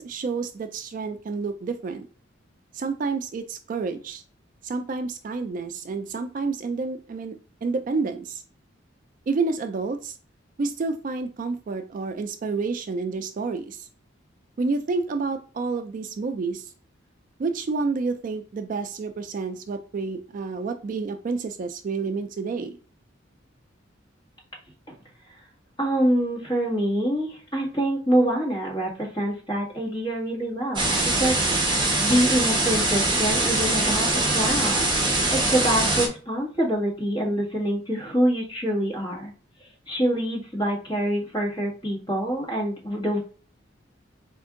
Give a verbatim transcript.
shows that strength can look different. Sometimes it's courage, sometimes kindness, and sometimes indem- I mean independence. Even as adults, we still find comfort or inspiration in their stories. When you think about all of these movies, which one do you think the best represents what bring, uh, what being a princess really means today? Um, for me, I think Moana represents that idea really well because being a princess there isn't about a crown. It's about responsibility and listening to who you truly are. She leads by caring for her people and the